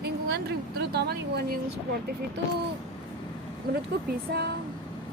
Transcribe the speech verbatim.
lingkungan terutama lingkungan yang suportif itu menurutku bisa